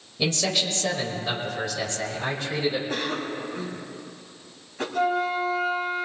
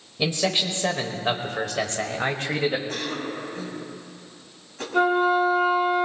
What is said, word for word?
In section seven of the first essay, I treated a